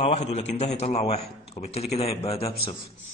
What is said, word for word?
واحد ولكن ده هيطلع واحد، وبالتالي كده هيبقى ده بصفر.